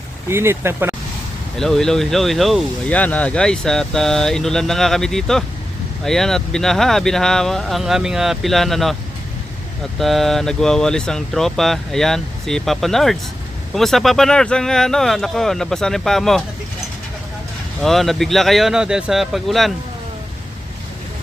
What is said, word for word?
init ng panahon. Hello, hello, hello, hello. Ayan ah, guys, at uh, inulan na nga kami dito. Ayan, at binaha, binaha ang aming uh, pilahan ano. At uh, nagwawalis ang tropa. Ayan, si Papa Nards. Kumusta Papa Nards? Ang ano, nako, nabasa na yung paa mo. Oh, nabigla kayo no dahil sa pag-ulan.